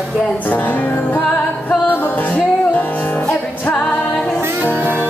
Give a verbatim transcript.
Against you I come up to every time.